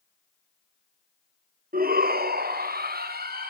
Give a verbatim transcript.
(no speech)